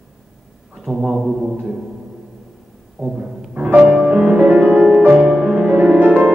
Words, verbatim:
Kto má blbnuty obraz.